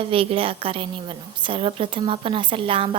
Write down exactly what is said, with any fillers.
वेगळ्या आकाराने बनवू. सर्वप्रथम आपण असा लांब